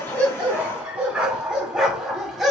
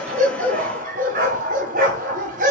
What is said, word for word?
(no speech)